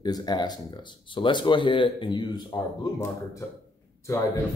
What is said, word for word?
is asking us. So let's go ahead and use our blue marker to, to identify